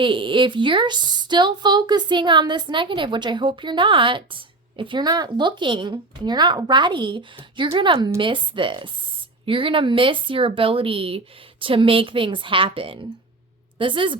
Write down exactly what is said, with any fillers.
If you're still focusing on this negative, which I hope you're not, if you're not looking and you're not ready, you're going to miss this. You're going to miss your ability to make things happen. This is